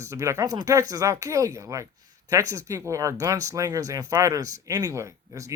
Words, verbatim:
to be like, I'm from Texas, I'll kill you. Like, Texas people are gunslingers and fighters anyway. It's